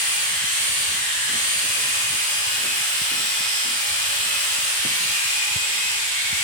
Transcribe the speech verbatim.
(no speech)